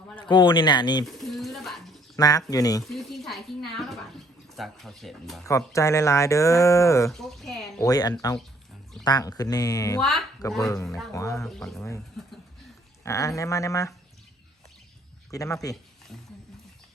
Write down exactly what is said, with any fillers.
กูนี่น่ะนี่นักอยู่นี่ซื้อขี้ขายขี้น้ำแล้วบ้างจากเขาเสร็จขอบใจหลายๆเด้อโอ้ยอันเอาตั้งขึ้นแน่กระเบื้องเนี่ยว้าฝันเลยอ่ะไหนมาไหนมาพี่ได้มาพี่